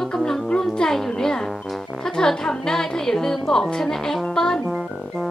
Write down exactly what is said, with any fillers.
กำลังกลุ้มใจอยู่เนี่ยถ้าเธอทำได้เธออย่าลืมบอกฉันนะแอปเปิ้ล